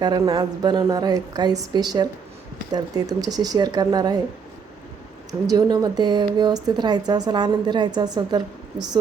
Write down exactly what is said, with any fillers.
कारण आज बनवणार आहे काही स्पेशल, तर ते तुमच्याशी शेअर करणार आहे. जीवनामध्ये व्यवस्थित राहायचं असेल, आनंदी राहायचं असेल तर